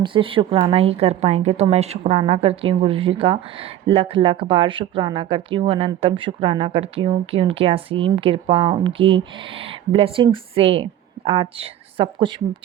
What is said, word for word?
सिर्फ शुक्राना ही कर पाएंगे। तो मैं शुक्राना करती हूँ गुरुजी का, लख लख बार शुक्राना करती हूँ, अनंतम शुक्राना करती हूँ कि उनकी असीम कृपा, उनकी ब्लेसिंग्स से आज सब कुछ